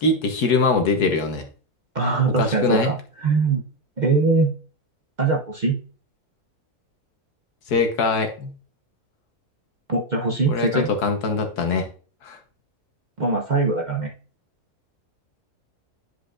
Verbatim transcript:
月って昼間も出てるよね。あー、おか確しくない？かにそうだ。ええー、あ、じゃあ星。正解。お、じゃあ星これはちょっと正解。簡単だったね。まあまあ最後だからね。